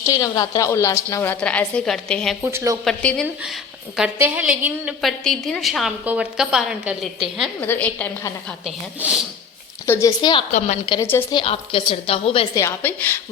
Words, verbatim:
नवरात्रा और लास्ट नवरात्रा ऐसे करते हैं। कुछ लोग प्रतिदिन करते हैं लेकिन प्रतिदिन शाम को व्रत का पारण कर लेते हैं, मतलब एक टाइम खाना खाते हैं। तो जैसे आपका मन करे, जैसे आपकी श्रद्धा हो, वैसे आप